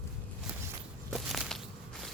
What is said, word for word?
(no speech)